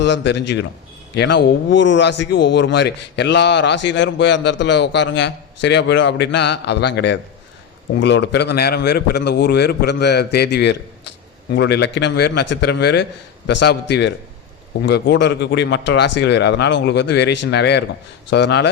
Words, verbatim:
தான் தெரிஞ்சுக்கணும். ஏன்னா ஒவ்வொரு ராசிக்கும் ஒவ்வொரு மாதிரி. எல்லா ராசியினரும் போய் அந்த இடத்துல உட்காருங்க சரியாக போயிடும் அப்படின்னா அதெல்லாம் கிடையாது. உங்களோட பிறந்த நேரம் வேறு, பிறந்த ஊர் வேறு, பிறந்த தேதி வேறு, உங்களுடைய லக்கினம் வேறு, நட்சத்திரம் வேறு, தசாபுத்தி வேறு, உங்கள் கூட இருக்கக்கூடிய மற்ற ராசிகள் வேறு. அதனால் உங்களுக்கு வந்து வேரியேஷன் நிறையா இருக்கும். ஸோ அதனால்